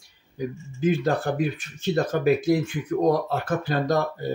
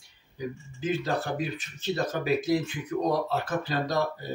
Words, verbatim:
Bir dakika, bir buçuk, iki dakika bekleyin çünkü o arka planda